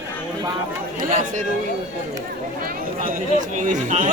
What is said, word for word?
গ্লাসের ওই উপরে